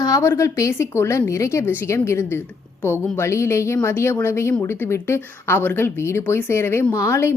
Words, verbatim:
அவர்கள் பேசிக்கொள்ள நிறைய விஷயம் இருந்தது. போகும் வழியிலேயே மதிய உணவையும் முடித்துவிட்டு அவர்கள் வீடு போய் சேரவே மாலை